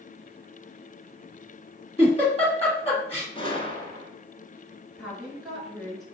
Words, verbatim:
Having got hurt